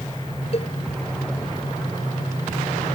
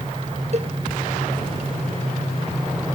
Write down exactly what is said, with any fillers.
(no speech)